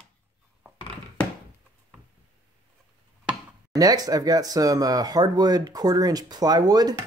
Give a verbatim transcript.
Next, I've got some uh, hardwood quarter inch plywood.